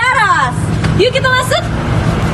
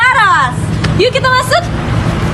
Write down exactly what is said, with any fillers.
Aras! Yuk kita masuk!